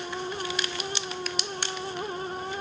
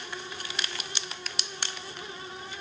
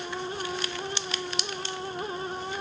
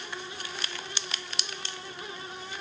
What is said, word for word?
(no speech)